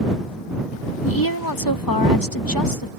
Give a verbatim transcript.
He even got so far as to justify